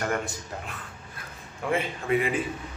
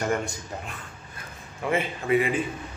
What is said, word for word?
ज़्यादा मैं सीखता रहा हूँ। ओके, अभी रेडी।